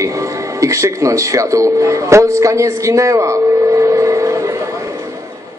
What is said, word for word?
i krzyknąć światu: Polska nie zginęła!